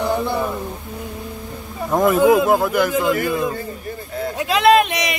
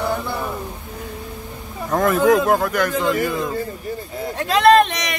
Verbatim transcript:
àwọn òyìnbó ò gbọ́ ọkọ̀ tẹ́ ẹ sọ yìí o.